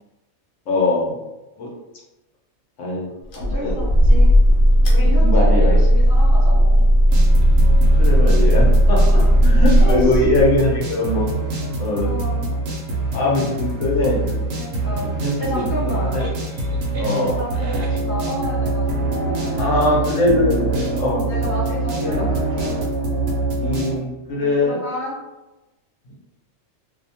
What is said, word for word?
어, 뭐, 아유, 어쩔 수 없지. 우리 현재 열심히 살아가자고. 그래 말이야. 아이고 이야기하니까 뭐 어, 마음이 좀 그러네. 그러니까 잠깐만. 어. 나가야 돼가지고. 아 그래 그래. 어. 내가 나중에 다시 연락할게. 음 그래.